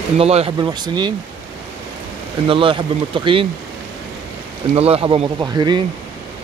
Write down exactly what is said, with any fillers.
إن الله يحب المحسنين، إن الله يحب المتقين، إن الله يحب المتطهرين.